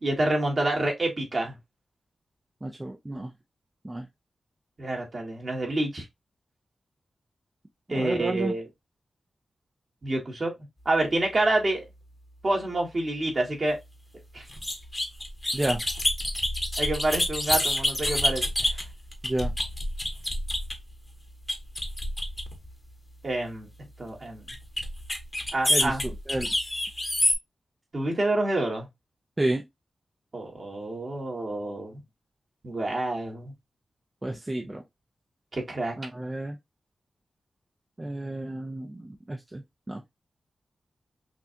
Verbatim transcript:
Y esta remontada re épica. Macho, no. No es. Claro, tal, no es de Bleach. Eh, Byakusou. A ver, tiene cara de posmofililita, así que... Ya. Hay que parece un átomo, no sé qué parece. Ya. Eh, esto, eh. Ah, el, ah. El. ¿Tuviste Dorohedoro? Sí. Oh. Wow. Pues sí, bro. Qué crack. A ver. Eh, este, no.